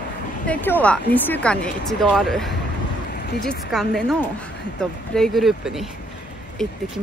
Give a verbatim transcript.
で今日はにしゅうかんに一度ある美術館での、えっと、プレイグループに行ってきました。